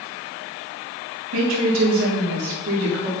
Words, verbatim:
Patriotism and esprit de corps